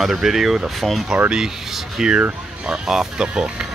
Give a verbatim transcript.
Another video, the foam parties here are off the hook.